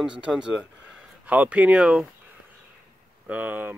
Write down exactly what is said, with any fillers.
Tons and tons of jalapeno. Um,